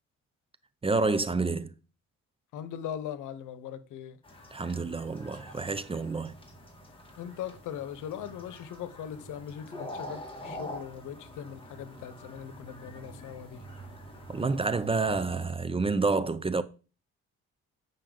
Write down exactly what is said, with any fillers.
يا ريس عامل ايه؟ الحمد لله والله يا معلم، اخبارك ايه؟ الحمد لله والله وحشني والله. انت اكتر يا باشا، الواحد ما بقاش يشوفك خالص يا عم، شكلك اتشغلت في الشغل وما بقتش تعمل الحاجات بتاعت زمان اللي كنا بنعملها سوا دي. والله انت عارف بقى، يومين ضغط وكده.